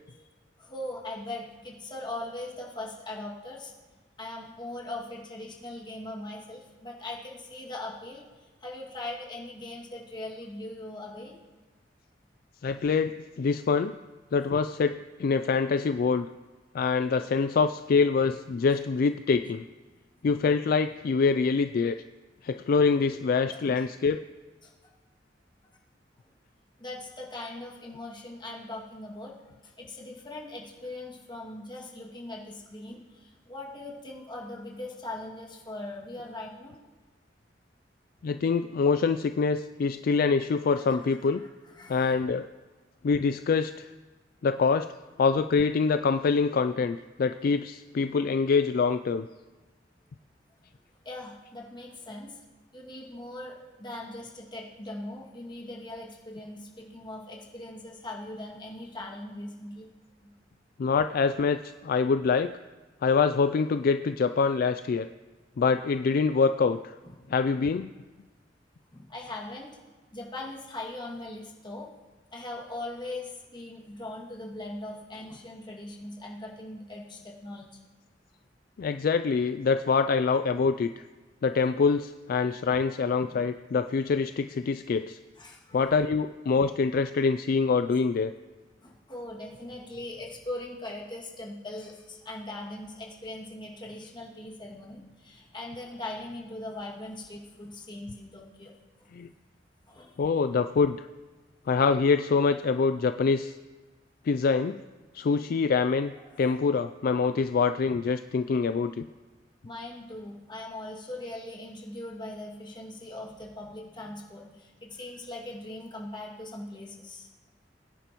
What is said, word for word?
Oh, I bet kids are always the first adopters. I am more of a traditional gamer myself, but I can see the appeal. Have you tried any games that really blew you away? I played this one that was set in a fantasy world, and the sense of scale was just breathtaking. You felt like you were really there, exploring this vast landscape. That's the kind of emotion I'm talking about. It's a different experience from just looking at the screen. What do you think are the biggest challenges for V R right now? I think motion sickness is still an issue for some people, and we discussed the cost, also creating the compelling content that keeps people engaged long term. Yeah, that makes sense. You need more than just a tech demo. You need a real experience. Speaking of experiences, have you done any traveling recently? Not as much I would like. I was hoping to get to Japan last year, but it didn't work out. Have you been? I haven't. Japan is high on my list though. I have always been drawn to the blend of ancient traditions and cutting edge technology. Exactly, that's what I love about it. The temples and shrines alongside the futuristic cityscapes. What are you most interested in seeing or doing there? Oh, definitely exploring Kyoto's temples and gardens, experiencing a traditional tea ceremony, and then diving into the vibrant street food scenes in Tokyo. Oh, the food. I have heard so much about Japanese cuisine, sushi, ramen, tempura. My mouth is watering just thinking about it. Mine too. I am also really intrigued by the efficiency of the public transport. It seems like a dream compared to some places.